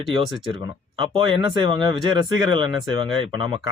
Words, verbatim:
யோசிச்சிருக்கணும். அப்போ என்ன செய்வாங்க, விஜய் ரசிகர்கள் என்ன செய்வாங்க, இப்போ நம்ம